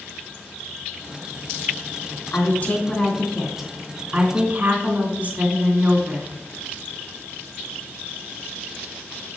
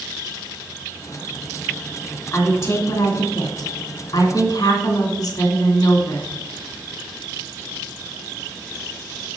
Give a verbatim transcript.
I would take what I could get. I think half a loaf is better than no bread.